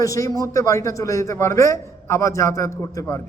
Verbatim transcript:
সেই মুহূর্তে বাড়িটা চলে যেতে পারবে, আবার যাতায়াত করতে পারবে।